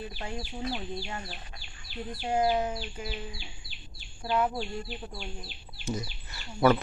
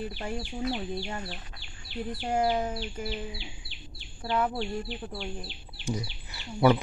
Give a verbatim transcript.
पाई सुन्न होई गेई जंग फिर इसे के खराब होई गेई फिर कटोई गई जी।